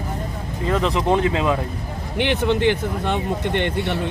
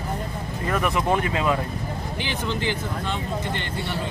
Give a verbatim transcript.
ਇਹਦਾ ਦੱਸੋ ਕੌਣ ਜ਼ਿੰਮੇਵਾਰ ਹੈ ਜੀ? ਨਹੀਂ, ਇਸ ਸੰਬੰਧੀ ਐਸ ਐਸ ਸਾਹਿਬ ਮੌਕੇ ਤੇ ਆਏ ਸੀ, ਗੱਲ ਹੋਈ